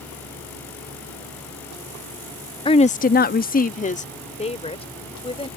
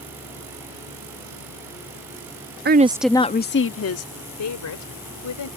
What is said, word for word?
Ernest did not receive his favorite with an